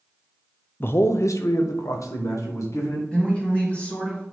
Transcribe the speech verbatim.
The whole history of the Croxley Master was given. Then we can leave a sort of